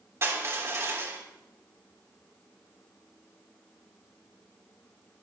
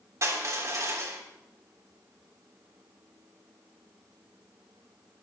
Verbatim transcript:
(no speech)